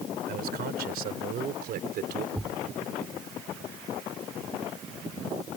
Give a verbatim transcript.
I was conscious of the little click that took